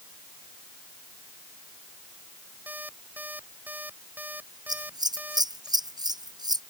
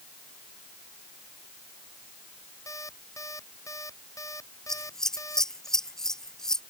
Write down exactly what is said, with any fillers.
(no speech)